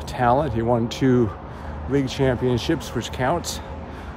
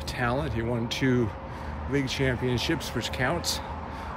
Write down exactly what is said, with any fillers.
talent. He won two league championships, which counts.